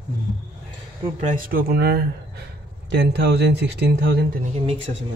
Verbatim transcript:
তো প্ৰাইসটো আপোনাৰ ten thousand sixteen thousand তেনেকে মিক্স আছে